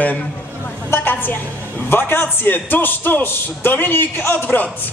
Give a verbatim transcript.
Wakacje. Wakacje, tuż, tuż, Dominik Odwrot.